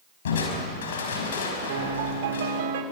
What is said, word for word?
(no speech)